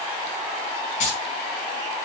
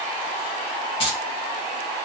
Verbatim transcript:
(no speech)